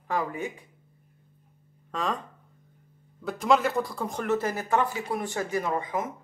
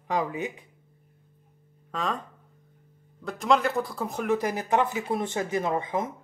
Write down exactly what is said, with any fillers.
هاوليك ها بالتمر اللي قلت لكم خلو تاني الطرف اللي يكونوا شادين روحهم